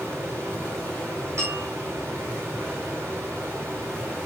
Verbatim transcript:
(no speech)